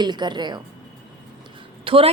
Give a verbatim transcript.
Feel कर रहे हो। थोड़ा